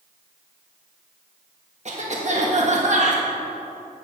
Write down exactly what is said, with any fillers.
(no speech)